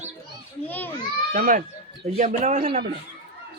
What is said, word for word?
સમજ ભજીયા બનાવવા છે ને આપણે